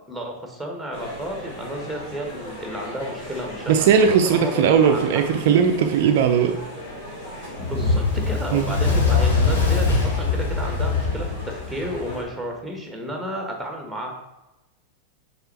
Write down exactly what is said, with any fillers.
لو خسرنا علاقات يبقى الناس ديت هي اللي عندها مشكلة مش بس أنا. هي اللي خسرتك في الاول وفي الاخر، خلينا متفقين على ده. بالظبط كده. وبعدين يبقى هي الناس ديت اصلا كده كده عندها مشكلة في التفكير، وما يشرفنيش ان انا اتعامل معاها.